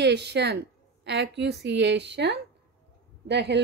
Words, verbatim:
accusation, accusation, the help